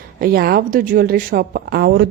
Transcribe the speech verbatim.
ಯಾವುದು jewellery shop ಅವ್ರದ್ದು